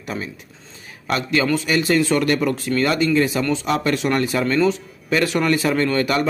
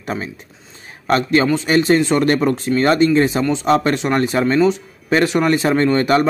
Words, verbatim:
directamente. Activamos el sensor de proximidad, ingresamos a personalizar menús, personalizar menú de tal